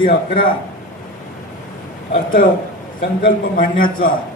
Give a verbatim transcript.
अकरा अर्थसंकल्प मांडण्याचा